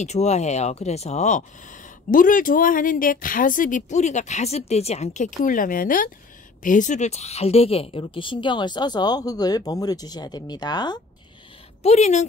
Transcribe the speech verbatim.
좋아해요. 그래서 물을 좋아하는데 가습이 뿌리가 가습되지 않게 키우려면은 배수를 잘 되게 이렇게 신경을 써서 흙을 버무려 주셔야 됩니다. 뿌리는